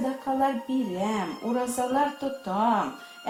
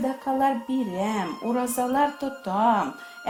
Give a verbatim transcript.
Dakalar birem, urazalar tutam.